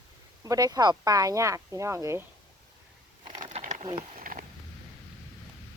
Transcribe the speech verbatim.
บ่ได้เข้าป่ายากพี่น้องเอ้ยนี่